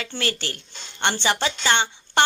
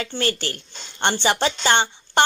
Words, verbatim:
मिळतील. आमचा पत्ता